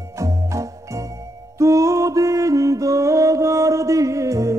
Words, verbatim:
Tu din do gardi